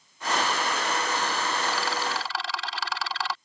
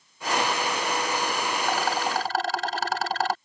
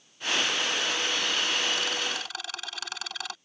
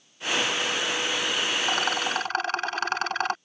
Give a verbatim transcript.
(no speech)